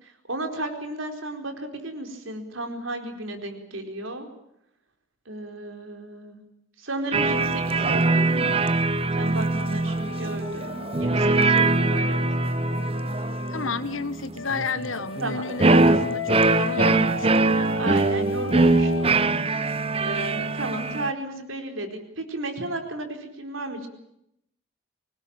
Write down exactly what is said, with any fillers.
Ona takvimden sen bakabilir misin? Tam hangi güne denk geliyor? Ee, sanırım yirmi sekiz oluyor. Sen baktığında şimdi gördüm. yirmi sekiz oluyor. Tamam, yirmi sekize ayarlayalım. Tamam. Yani öğle arasında çok yoğun olmaz. Aynen, yoğun olmuş. Ee, tamam, tarihimizi belirledik. Peki mekan hakkında bir fikrin var mı?